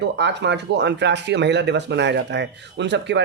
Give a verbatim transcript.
तो आठ मार्च को अंतर्राष्ट्रीय महिला दिवस मनाया जाता है। उन सब के बारे